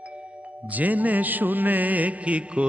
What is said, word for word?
জেনে শুনে কি